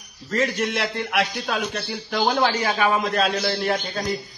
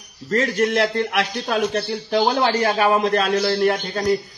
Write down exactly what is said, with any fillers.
बीड जिल्ह्यातील आष्टी तालुक्यातील तवलवाडी या गावामध्ये आलेलो आहे. या ठिकाणी